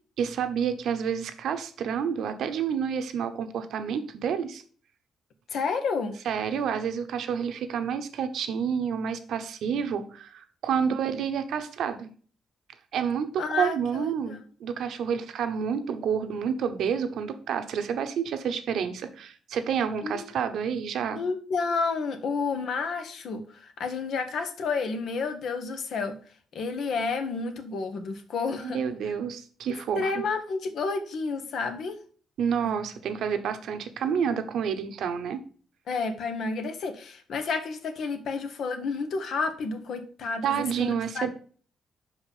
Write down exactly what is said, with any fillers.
E sabia que às vezes castrando até diminui esse mau comportamento deles? Sério? Sério, às vezes o cachorro ele fica mais quietinho, mais passivo quando ele é castrado. É muito Ah, que comum legal. do cachorro ele ficar muito gordo, muito obeso quando castra. Você vai sentir essa diferença. Você tem algum castrado aí já? Então, o macho, a gente já castrou ele. Meu Deus do céu. Ele é muito gordo. Ficou Meu Deus, que fofo. extremamente gordinho, sabe? Nossa, tem que fazer bastante caminhada com ele então, né? É, pra emagrecer. Mas você acredita que ele perde o fôlego muito rápido, coitado. Às vezes quando Tadinho, ele mas você